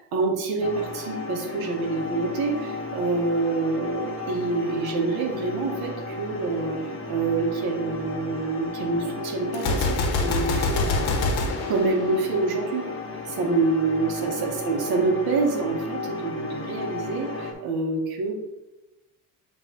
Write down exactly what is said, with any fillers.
à en tirer parti parce que j'avais de la volonté, heu et et j'aimerais vraiment en fait que, heu heu, qu'elle, heu, qu'elle me soutienne pas comme elle le fait aujourd'hui. Ça me ça ça ça ça me pèse en fait de de réaliser, heu, que